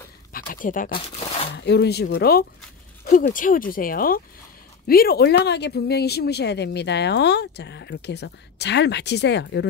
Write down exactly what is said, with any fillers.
바깥에다가 자, 이런 식으로 흙을 채워주세요. 위로 올라가게 분명히 심으셔야 됩니다요. 자, 이렇게 해서 잘 맞추세요. 요런